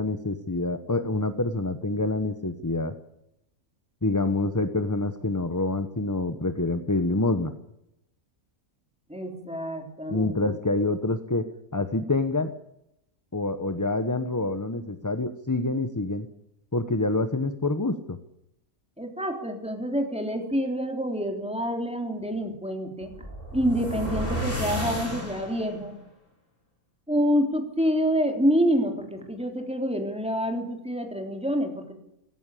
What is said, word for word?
necesidad, o una persona tenga la necesidad, digamos, hay personas que no roban, sino prefieren pedir limosna. Exactamente. Mientras que hay otros que así tengan o, o ya hayan robado lo necesario, siguen y siguen porque ya lo hacen es por gusto. Exacto, entonces ¿de qué le sirve al gobierno darle a un delincuente, independiente que sea joven, que sea viejo, un subsidio de mínimo? Porque es que yo sé que el gobierno no le va a dar un subsidio de tres millones, porque